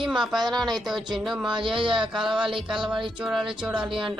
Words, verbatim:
మా పెదనాన్న అయితే వచ్చిండు. మా జేజ కలవాలి కలవాలి చూడాలి చూడాలి అంట.